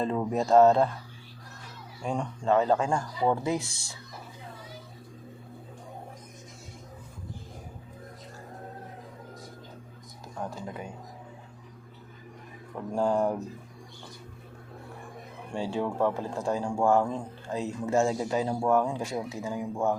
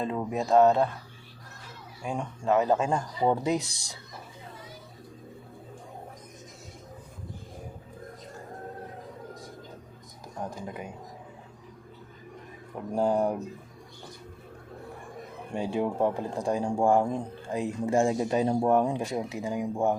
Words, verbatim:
Lubi at ara. Ayun o, laki-laki na, four days. Ito natin lagay. Pag nag medyo papalit na tayo ng buhangin, ay magdadagdag tayo ng buhangin kasi unti na lang yung buhangin.